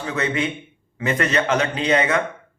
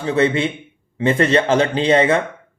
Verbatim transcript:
में कोई भी मैसेज या अलर्ट नहीं आएगा।